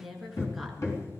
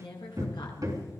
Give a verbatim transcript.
Never forgotten.